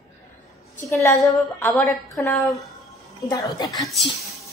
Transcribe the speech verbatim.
Chicken লাজবাব আবার একখানা দাঁড়াও দেখাচ্ছি।